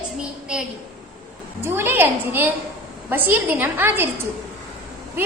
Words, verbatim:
നേടി. ജൂലൈ അഞ്ചിന് ബഷീർ ദിനം ആചരിച്ചു.